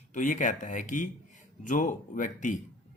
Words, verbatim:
तो ये कहता है कि जो व्यक्ति